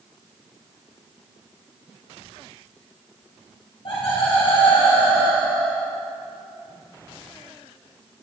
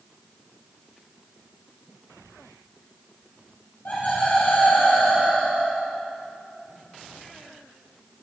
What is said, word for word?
(no speech)